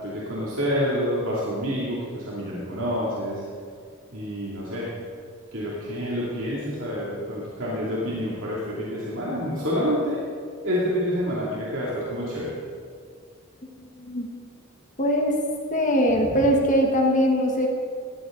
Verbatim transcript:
de conocerlo, vas conmigo, pues a mí ya me conoces, y no sé, quiero que lo pienses, a ver, de pronto cambies de opinión para este fin de semana, solamente este fin de semana, mira que va a estar como chévere. Puede ser, pero es que ahí también, no sé,